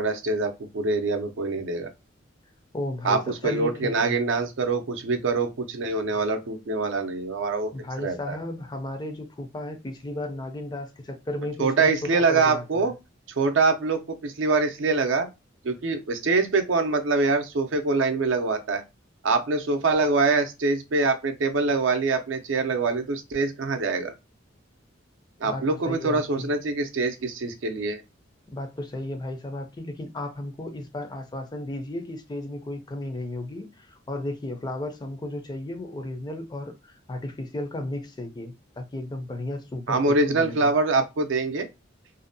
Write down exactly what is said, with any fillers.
बड़ा स्टेज आपको पूरे एरिया में कोई नहीं देगा। ओ भाई आप साहब, उस पर चलिए उठ के ठीक है। नागिन डांस करो, कुछ भी करो, कुछ नहीं होने वाला, टूटने वाला नहीं, हमारा वो फिक्स भाई रहता है। साहब, हमारे जो फूफा है पिछली बार नागिन डांस के चक्कर में ही तो छोटा स्टेज इसलिए छोटा पड़ लगा गया आपको, था। छोटा आप लोग को पिछली बार इसलिए लगा क्योंकि स्टेज पे कौन मतलब यार सोफे को लाइन में लगवाता है। आपने सोफा लगवाया स्टेज पे, आपने टेबल लगवा लिया, आपने चेयर लगवा ली, तो स्टेज कहाँ जाएगा। आप बात तो लोग को भी सही है थोड़ा आपकी। सोचना चाहिए कि स्टेज किस चीज के लिए है। बात तो सही है भाई साहब आपकी, लेकिन आप हमको इस बार आश्वासन दीजिए कि स्टेज में कोई कमी नहीं होगी। और देखिए, फ्लावर्स हमको जो चाहिए वो ओरिजिनल और आर्टिफिशियल का मिक्स चाहिए, ताकि एकदम बढ़िया सुपर हम लुक ओरिजिनल मिले। फ्लावर आपको देंगे।